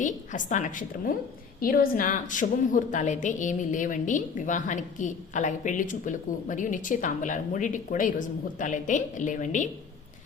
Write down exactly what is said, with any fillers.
హస్త నక్షత్రము. ఈ రోజున శుభముహూర్తాలైతే ఏమీ లేవండి. వివాహానికి అలాగే పెళ్లి చూపులకు మరియు నిశ్చితాంబూలాలు మూడింటికి కూడా ఈరోజు ముహూర్తాలైతే లేవండి.